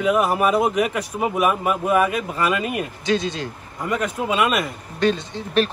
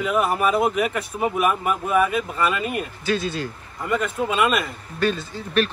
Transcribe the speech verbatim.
लगा हमारे को गए कस्टमर बुला बुला के भगाना नहीं है। जी जी जी, हमें कस्टमर बनाना है। बिल, बिल्कुल।